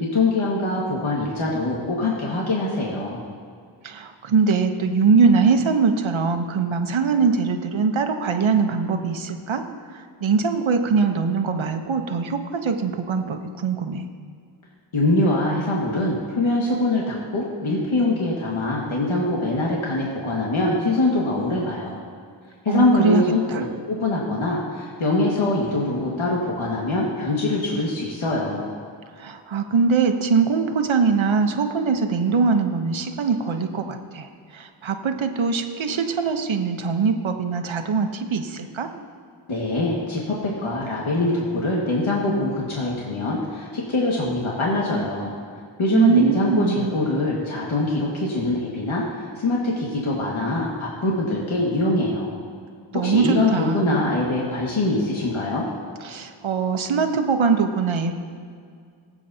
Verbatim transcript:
유통기한과 보관 일자도 꼭 함께 확인하세요. 근데 또 육류나 해산물처럼 금방 상하는 재료들은 따로 관리하는 방법이 있을까? 냉장고에 그냥 넣는 거 말고 더 효과적인 보관법이 궁금해. 육류와 해산물은 표면 수분을 닦고 밀폐 용기에 담아 냉장고 맨 아래 칸에 보관하면 신선도가 오래 가요. 어, 해산물은 그래야겠다. 소분으로 소분하거나 영에서 이 도로 따로 보관하면 변질을 줄일 수 있어요. 아, 근데 진공 포장이나 소분해서 냉동하는 거는 시간이 걸릴 것 같아. 바쁠 때도 쉽게 실천할 수 있는 정리법이나 자동화 팁이 있을까? 네, 지퍼백과 라벨링 도구를 냉장고 문 근처에 두면 식재료 정리가 빨라져요. 요즘은 냉장고 재고를 자동 기록해주는 앱이나 스마트 기기도 많아 바쁜 분들께 유용해요. 혹시 너무 이런 좋다. 도구나 앱에 관심이 있으신가요? 어, 스마트 보관 도구나 앱